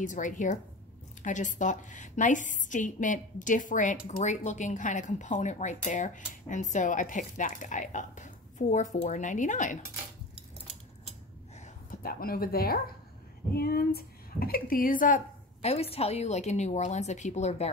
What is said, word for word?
these right here. I just thought nice statement, different, great looking kind of component right there. And so I picked that guy up for four ninety-nine. Put that one over there. And I picked these up. I always tell you, like in New Orleans, that people are very